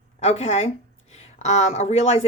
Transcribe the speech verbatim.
Okay. Um, a realization